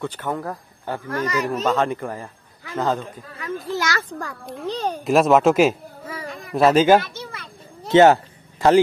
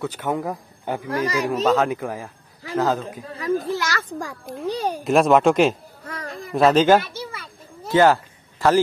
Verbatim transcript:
कुछ खाऊंगा। अभी मैं इधर हूँ, बाहर निकल आया नहा धो के। हम गिलास बांटेंगे। गिलास बांटो के? हाँ। राधिका क्या थाली?